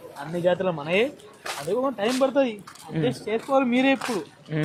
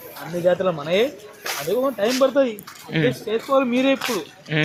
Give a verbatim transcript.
అన్ని జాతరలు మనయే, అది టైం పడుతుంది, చేసుకోవాలి మీరే ఇప్పుడు.